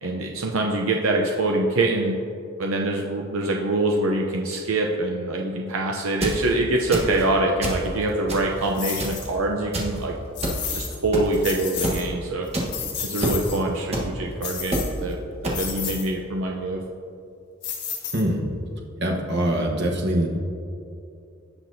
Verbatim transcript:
And it sometimes you get that exploding kitten, but then there's there's, like, rules where you can skip and, like, you can pass it. It's just, it gets so chaotic, and, like, if you have the right combination of cards, you can, like, just totally take over the game. So it's a really fun strategic card game that, that you made me remind me of. Hmm. Yeah, uh, definitely